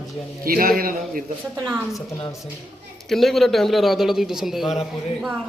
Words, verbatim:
ਕੀ ਨਾਮ ਇਹਨਾਂ ਦਾ ਵੀਰ ਦਾ? ਸਤਨਾਮ ਸਤਨਾਮ ਸਿੰਘ। ਕਿੰਨੇ ਕੁ ਦਾ ਟਾਈਮ ਲਿਆ ਰਾਤ ਵਾਲਾ ਤੁਸੀਂ ਦੱਸਣ ਦੇ? ਬਾਰਾਂ ਪੂਰੇ।